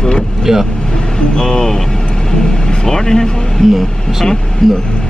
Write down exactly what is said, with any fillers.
Yeah. Uh, Florida here for? No. Huh? No.